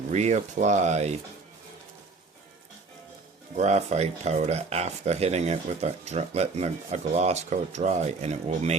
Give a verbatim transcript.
reapply graphite powder after hitting it with a, letting a, a gloss coat dry, and it will make